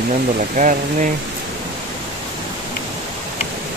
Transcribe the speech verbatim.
cocinando la carne.